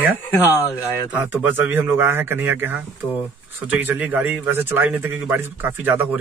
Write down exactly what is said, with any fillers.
हाँ आया था। हाँ तो बस अभी हम लोग आए हैं कन्हैया के यहाँ, तो सोचे कि चलिए गाड़ी वैसे चला ही नहीं था क्योंकि बारिश काफी ज्यादा हो रही